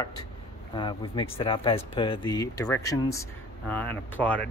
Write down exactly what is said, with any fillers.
Uh, we've mixed it up as per the directions uh, and applied it